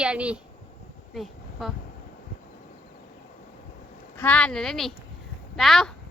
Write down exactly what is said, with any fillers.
อย่างนี้นี่พอผ่านเลยนะนี่ดาว